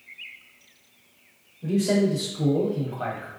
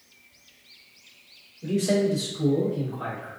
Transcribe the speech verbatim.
Will you send me to school? He inquired.